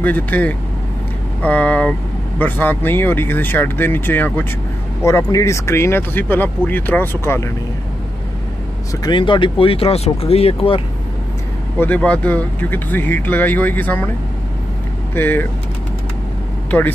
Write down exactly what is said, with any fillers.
जिथे बरसात नहीं हो रही किसी शैड के नीचे या कुछ, और अपनी जी स्क्रीन है तुसीं पहला पूरी तरह सुका लेनी है। स्क्रीन तुहाडी पूरी तरह सुक गई एक बार, उसदे बाद क्योंकि तुसीं हीट लगाई होएगी सामने, तो तुहाडी